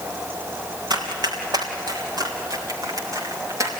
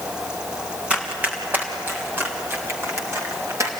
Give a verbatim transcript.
(no speech)